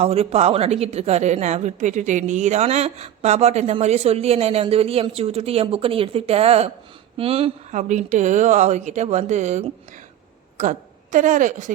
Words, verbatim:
அவர் பாவம் நடிக்கிட்டு இருக்காரு. நான் விட்டுட்டு நீ தானே பாபாட்ட இந்த மாதிரி சொல்லி என்னை என்னை வந்து வெளியே அமுச்சு விட்டுட்டு என் புக்கை நீ எடுத்துக்கிட்ட ம் அப்படின்ட்டு அவர்கிட்ட வந்து கத்துறாரு.